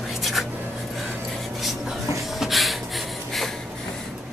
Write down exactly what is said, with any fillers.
(no speech)